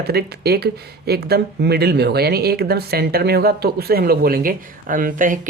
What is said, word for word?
अतिरिक्त एक एकदम मिडिल में होगा, यानी एकदम सेंटर में होगा, तो उसे हम लोग बोलेंगे अंतःकेंद्रीय